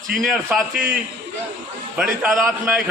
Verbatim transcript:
senior साथी बड़ी तादाद में